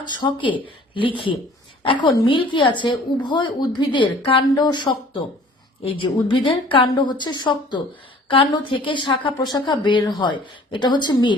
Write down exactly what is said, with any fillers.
ছকে লিখি। এখন মিল কি আছে, উভয় উদ্ভিদের কাণ্ড শক্ত, এই যে উদ্ভিদের কাণ্ড হচ্ছে শক্ত, কাণ্ড থেকে শাখা প্রশাখা বের হয়, এটা হচ্ছে মিল।